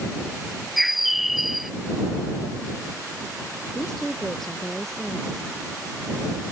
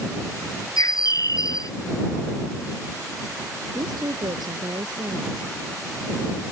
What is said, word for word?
These two books are very similar.